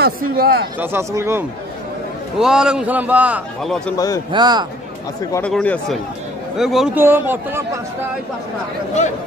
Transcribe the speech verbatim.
ওয়ালাইকুম সালাম বা ভালো আছেন ভাই? হ্যাঁ। আজকে কটা গরু নিয়ে আসছেন? এই গরু তো বর্তমান পাঁচটা।